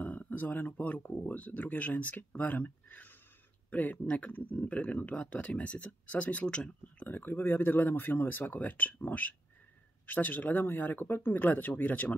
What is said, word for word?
Zoranu poruku od druge ženske, vara me, pre, nek, pre dva, dva, tri mjeseca, sasvim slučajno. Rekao, Ljubavi, ja bi da gledamo filmove svako večer, može. Šta ćeš da gledamo? Ja rekao, pa gledat ćemo, birat ćemo